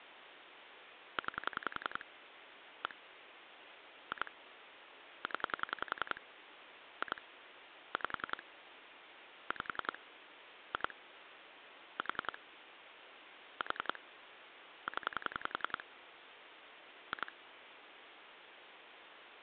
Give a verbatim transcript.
(no speech)